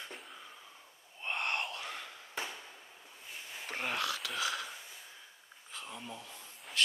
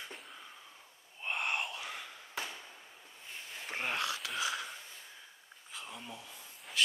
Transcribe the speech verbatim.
Wauw. Prachtig. Ik ga allemaal